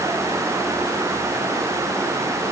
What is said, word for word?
(no speech)